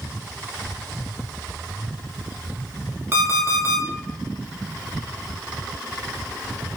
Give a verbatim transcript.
(no speech)